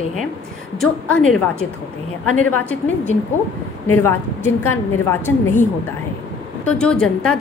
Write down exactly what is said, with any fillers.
हैं जो अनिर्वाचित होते हैं। अनिर्वाचित में जिनको निर्वाच जिनका निर्वाचन नहीं होता है। तो जो जनता